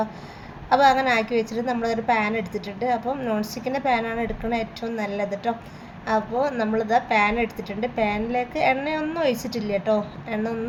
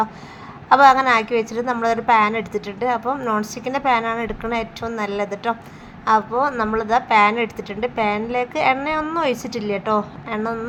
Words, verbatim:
അപ്പോൾ അങ്ങനെ ആക്കി വെച്ചിട്ട് നമ്മളൊരു പാൻ എടുത്തിട്ടുണ്ട്. അപ്പം നോൺ സ്റ്റിക്കിൻ്റെ പാനാണ് എടുക്കുന്നത് ഏറ്റവും നല്ലത് കേട്ടോ. അപ്പോൾ നമ്മളിതാ പാൻ എടുത്തിട്ടുണ്ട്. പാനിലേക്ക് എണ്ണയൊന്നും ഒഴിച്ചിട്ടില്ല കേട്ടോ. എണ്ണ ഒന്നും